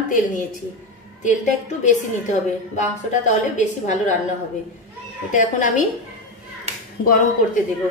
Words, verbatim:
তেল নিয়েছি। তেলটা একটু বেশি নিতে হবে, মাংসটা তাহলে বেশি ভালো রান্না হবে। এটা এখন আমি গরম করতে দেব।